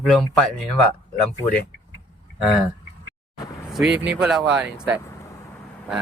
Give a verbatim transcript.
empat ni nampak lampu dia. Ha. Swift ni pun lawa ni Ustaz.